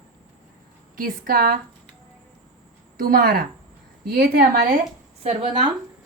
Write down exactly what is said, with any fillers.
किसका, तुम्हारा. ये थे हमारे सर्वनाम